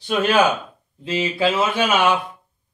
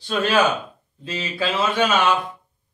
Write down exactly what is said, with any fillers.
So here the conversion of